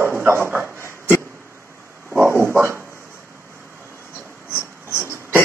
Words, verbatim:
उल्टा पकड़ व ऊपर।